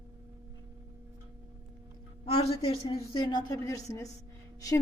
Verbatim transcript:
Arzu ederseniz üzerine atabilirsiniz. Şimdi